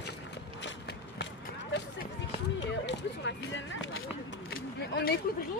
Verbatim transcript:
Ça faisait crier. En plus, on a fait la main. Mais on écoute rien.